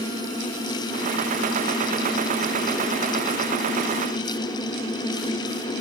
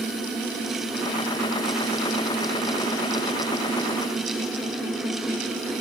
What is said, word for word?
(no speech)